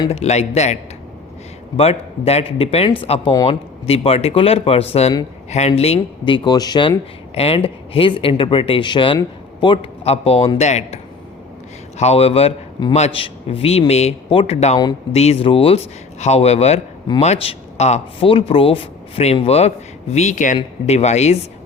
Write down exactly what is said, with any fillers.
like that. But that depends upon the particular person handling the question and his interpretation put upon that. However much we may put down these rules, however much a foolproof framework we can devise